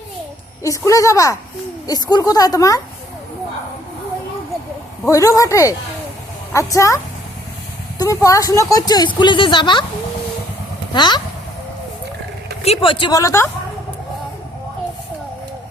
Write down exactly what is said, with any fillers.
স্কুলে যাবা? স্কুল কোথায় তোমার? ভৈরবঘাটে। আচ্ছা, তুমি পড়াশোনা করছো? স্কুলে যে যাবা, হ্যাঁ কি পড়ছো বলো তো?